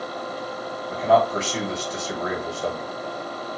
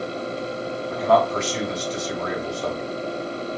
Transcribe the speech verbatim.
I cannot pursue this disagreeable subject.